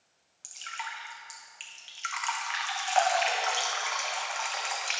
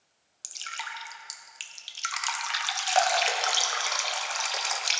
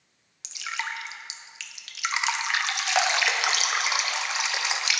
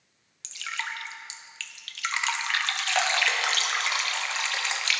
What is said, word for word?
(no speech)